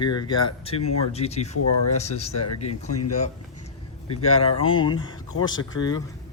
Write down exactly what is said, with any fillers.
Here we've got two more G T four R S's that are getting cleaned up. We've got our own Corsa crew